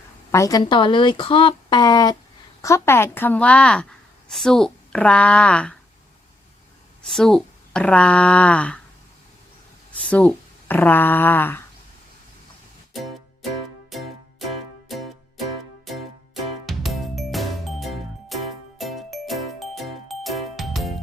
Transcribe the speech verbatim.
ไปกันต่อเลยข้อแปดข้อแปดคำว่าสุราสุราสุรา